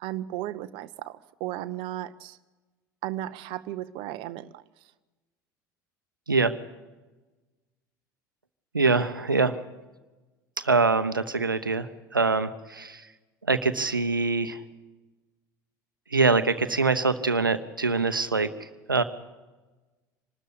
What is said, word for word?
I'm bored with myself or I'm not I'm not happy with where I am in life. Yeah. Yeah. Yeah. Um, that's a good idea. Um, I could see, yeah, like I could see myself doing it, doing this, like, uh,